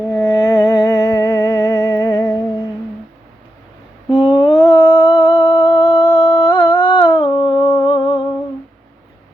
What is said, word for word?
ও